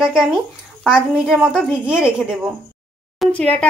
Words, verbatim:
এটাকে আমি পাঁচ মিনিটের মতো ভিজিয়ে রেখে দেব। চিড়াটা